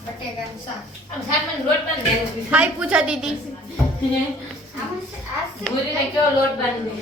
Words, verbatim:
બટેકાનું શાક આમ સામાન લોટ બાંધી હાય પૂજા દીદી આપણે આ ગોરીને કેવો લોટ બાંધી